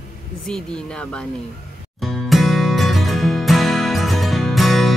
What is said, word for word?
ज़िद्दी न बने।